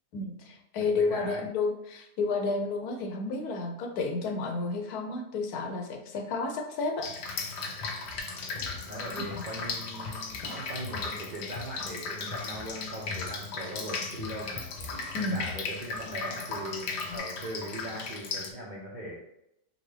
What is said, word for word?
Ừm, ê, đi Với qua đêm cả luôn, đi qua đêm luôn á thì hổng biết là có tiện cho mọi người hay không á? Tui sợ là sẽ sẽ khó sắp xếp á. Đó, bởi vì coi như nó coi như một cái chuyến dã ngoại để tụi mình gặp nhau luôn, sau một thời gian có lâu rồi không đi đâu. Với Ừm. cả về cái chuyện em bé thì, ờ, bây giờ mới đi ra thì cái nhà mình có thể